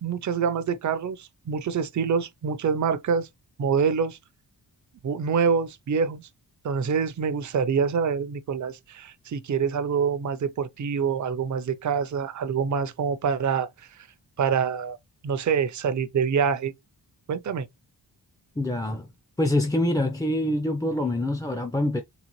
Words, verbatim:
muchas gamas de carros, muchos estilos, muchas marcas, modelos, bu- nuevos, viejos. Entonces me gustaría saber, Nicolás, si quieres algo más deportivo, algo más de casa, algo más como para, para, no sé, salir de viaje. Cuéntame. Ya, pues es que mira que yo por lo menos ahora para empezar.